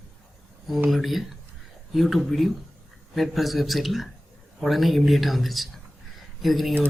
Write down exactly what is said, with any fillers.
உங்களுடைய YouTube video net plus வெப்சைட்டில் உடனே இமிடியேட்டாக வந்துச்சு. இதுக்கு நீங்கள்